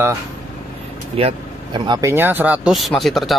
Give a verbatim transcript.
Uh, lihat M A P-nya seratus masih tercapai.